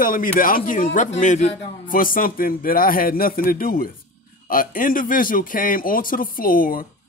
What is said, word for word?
telling me that I'm getting reprimanded for something that I had nothing to do with. An individual came onto the floor